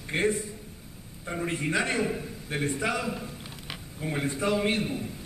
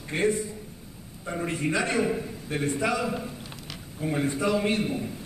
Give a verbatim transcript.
que es tan originario del Estado como el Estado mismo.